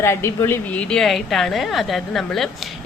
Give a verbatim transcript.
അടിപൊളി വീഡിയോ ആയിട്ടാണ്, അതായത് നമ്മൾ